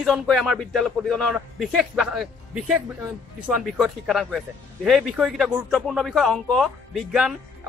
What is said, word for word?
জনকৈ আমাৰ বিদ্যালয় প্ৰতিজনৰ বিশেষ বিশেষ কিছুমান বিষয়ত শিক্ষাদান কৰি আছে। সেই বিষয়কেইটা গুৰুত্বপূৰ্ণ বিষয়, অংক, বিজ্ঞান,